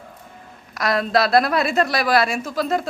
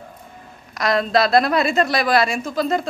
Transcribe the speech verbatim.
दादानं भारी धरलाय बघ. आर्यन तू पण धरतो